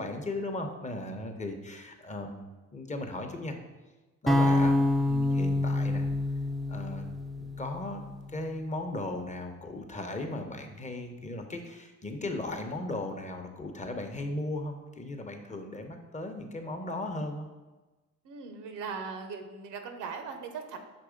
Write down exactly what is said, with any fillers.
Khỏe chứ, đúng hông? À, thì, ờm, cho mình hỏi chút nha, đó là hiện tại nè, ờ, có cái món đồ nào cụ thể mà bạn hay, kiểu là, cái những cái loại món đồ nào là cụ thể bạn hay mua hông? Kiểu như là, bạn thường để mắt tới những cái món đó hơn hông? Ừm, mình là, kiểu, mình là con gái mà, nên chắc chắn